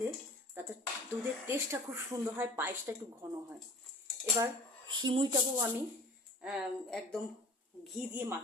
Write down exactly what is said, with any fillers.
তাতে দুধের টেস্টটা খুব সুন্দর হয়, পায়েসটা একটু ঘন হয়। এবার সিমুইটাকেও আমি একদম ঘি দিয়ে